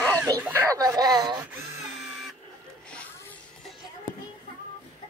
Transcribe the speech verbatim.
Addis Ababa.